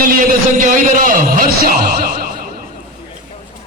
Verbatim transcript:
ಎದ ಸಂಖ್ಯೆ ಐದರ ಹರ್ಷ